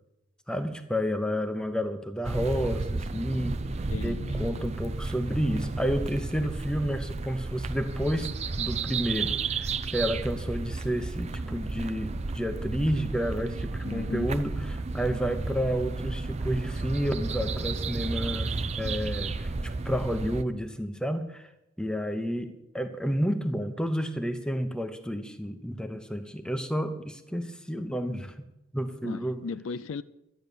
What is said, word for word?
sabe? Tipo, aí ela era uma garota da roça, assim, e aí conta um pouco sobre isso. Aí o terceiro filme é como se fosse depois do primeiro, que ela cansou de ser esse tipo de, de atriz, de gravar esse tipo de conteúdo, aí vai para outros tipos de filmes, vai para cinema, é, tipo, para Hollywood, assim, sabe? E aí é, é muito bom. Todos os três têm um plot twist interessante. Eu só esqueci o nome do filme. Depois você